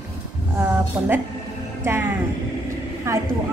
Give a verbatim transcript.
ผลจ้าhaiตัว